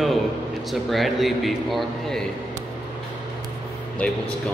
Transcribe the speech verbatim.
Oh, it's a Bradley B R A. Label's gone.